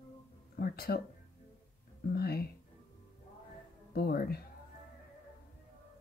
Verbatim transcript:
or tilt my board.